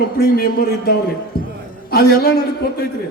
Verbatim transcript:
Opening member ಇದ್ದಾವ್ರಿ ಅದೆಲ್ಲ ನನಗೆ ಗೊತ್ತೈತ್ರಿ.